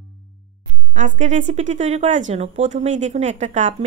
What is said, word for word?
আজকের রেসিপিটি তৈরি করার জন্য প্রথমেই দেখুন একটা কাপ